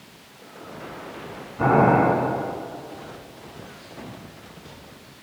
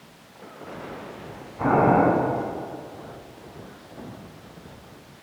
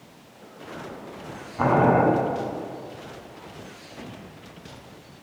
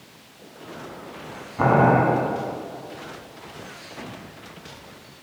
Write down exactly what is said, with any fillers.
(no speech)